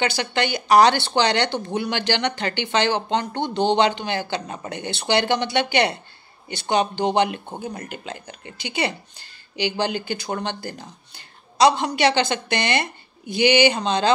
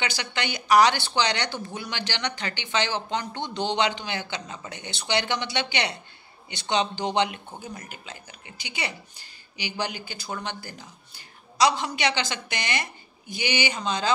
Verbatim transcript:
कर सकता, ये आर स्क्वायर है तो भूल मत जाना थर्टी फाइव अपॉन टू दो बार तुम्हें करना पड़ेगा। स्क्वायर का मतलब क्या है, इसको आप दो बार लिखोगे मल्टीप्लाई करके, ठीक है, एक बार लिख के छोड़ मत देना। अब हम क्या कर सकते हैं, ये हमारा